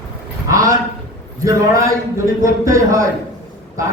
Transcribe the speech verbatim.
আর যে লড়াই যদি করতেই হয়